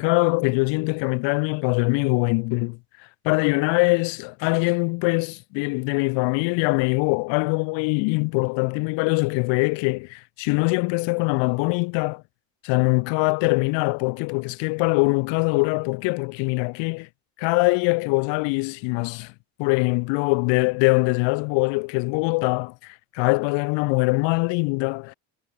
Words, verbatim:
Claro que yo siento que a mí también me pasó en mi juventud. Parce, y una vez alguien pues de, de mi familia me dijo algo muy importante y muy valioso que fue de que si uno siempre está con la más bonita, o sea, nunca va a terminar. ¿Por qué? Porque es que para o nunca vas a durar. ¿Por qué? Porque mira que cada día que vos salís y más, por ejemplo, de, de donde seas vos, que es Bogotá, cada vez vas a ser una mujer más linda